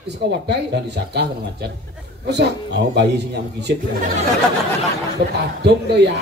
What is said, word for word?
Di sekawadai dan disakah kena macet. Masa? Oh bayi sing nyamuk kisit. Kepadung tuh ya.